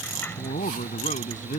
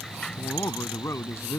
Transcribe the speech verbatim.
Oh, the road is